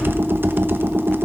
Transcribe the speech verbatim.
(no speech)